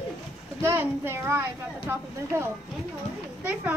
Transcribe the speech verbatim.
But then they arrived at the top of the hill. They found